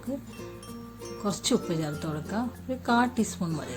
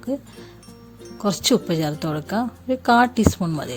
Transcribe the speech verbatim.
കുറച്ച് ഉപ്പ് ചേർത്ത് കൊടുക്കാം. ഒരു കാ ടീസ്പൂൺ മതി.